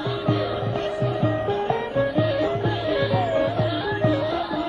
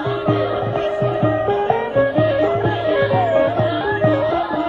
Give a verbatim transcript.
(no speech)